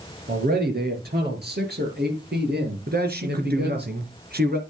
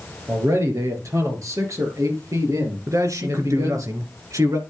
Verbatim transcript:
Already they have tunneled six or eight feet in. But that she could do nothing. She